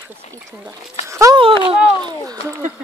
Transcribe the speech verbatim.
그 스케이트인가?